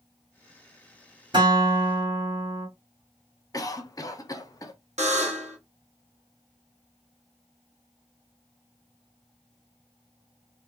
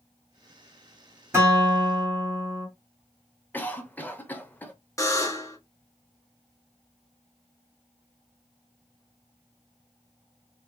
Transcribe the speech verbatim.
(no speech)